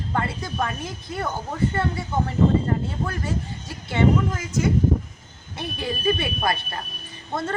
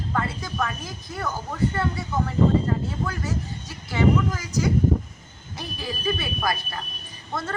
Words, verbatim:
বাড়িতে বানিয়ে খেয়ে অবশ্যই আমাকে কমেন্ট করে জানিয়ে বলবে যে কেমন হয়েছে এই হেলদি ব্রেকফাস্টটা। বন্ধুরা